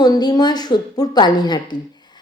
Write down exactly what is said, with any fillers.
মন্দিরময় Sodepur Panihati.